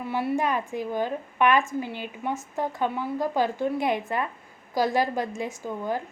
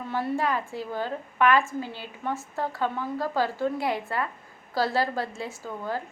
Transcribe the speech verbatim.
मंद आचेवर पाच मिनिट मस्त खमंग परतून घ्यायचा. कलर बदलेस्तोवर